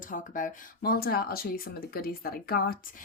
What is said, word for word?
talk about Malta. I'll show you some of the goodies that I got.